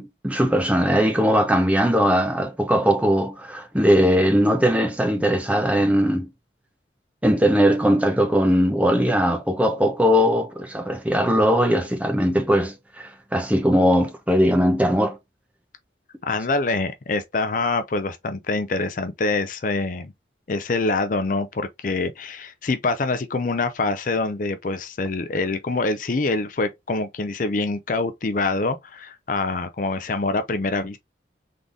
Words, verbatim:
su personalidad y cómo va cambiando a, a poco a poco de no tener estar interesada en, en tener contacto con Wall-E a poco a poco pues apreciarlo y finalmente pues casi como prácticamente amor. Ándale, está pues bastante interesante ese, ese lado, ¿no? Porque sí pasan así como una fase donde pues él, él como él sí, él fue como quien dice bien cautivado, a como ese amor a primera vista